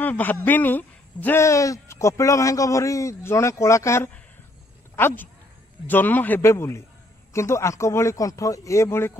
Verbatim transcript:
भाविनी जे कपिल भाई भरी जड़े कलाकार आज जन्म हेबे बोली किंतु आंक भली कंठ ए भली